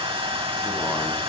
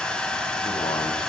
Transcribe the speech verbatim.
Come on.